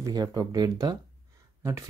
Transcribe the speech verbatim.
we have to update the notification.